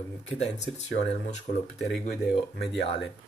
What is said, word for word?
che dà inserzione al muscolo pterygoideo mediale.